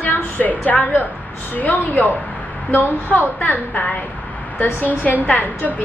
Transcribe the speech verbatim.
将水加热，使用有浓厚蛋白的新鲜蛋就比